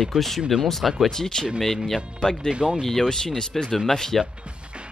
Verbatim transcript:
Des costumes de monstres aquatiques, mais il n'y a pas que des gangs, il y a aussi une espèce de mafia.